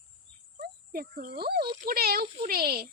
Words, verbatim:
দেখো উপরে উপরে